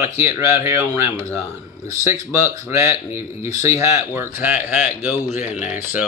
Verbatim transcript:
Kit right here on Amazon. It's six bucks for that, and you, you see how it works, how, how it goes in there. So